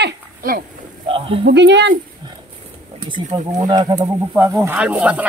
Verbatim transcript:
Bugbugin nyo yan. Pag-isipan ko muna, katabubog pa ako. Mahal mo ba talaga?